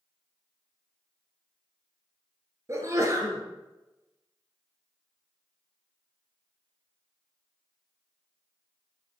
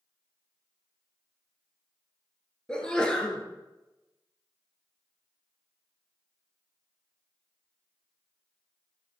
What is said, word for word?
(no speech)